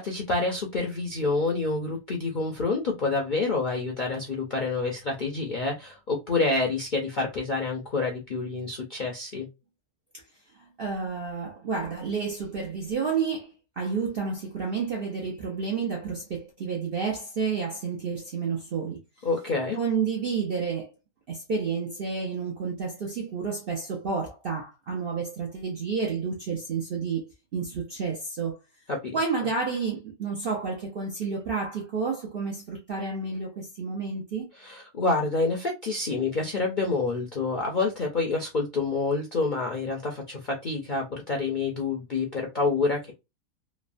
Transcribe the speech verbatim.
Partecipare a supervisioni o gruppi di confronto può davvero aiutare a sviluppare nuove strategie, oppure rischia di far pesare ancora di più gli insuccessi? Uhm, guarda, le supervisioni aiutano sicuramente a vedere i problemi da prospettive diverse e a sentirsi meno soli. Ok. Condividere esperienze in un contesto sicuro spesso porta a nuove strategie e riduce il senso di insuccesso. Vuoi Capisco. magari, non so, qualche consiglio pratico su come sfruttare al meglio questi momenti? Guarda, in effetti sì, mi piacerebbe molto. A volte poi io ascolto molto, ma in realtà faccio fatica a portare i miei dubbi per paura che